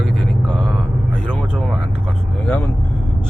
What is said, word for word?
되니까 아, 이런 거 좀 안타깝습니다. 왜냐하면